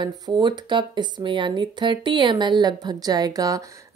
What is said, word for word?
one fourth cup इसमें यानी thirty M L लगभग जाएगा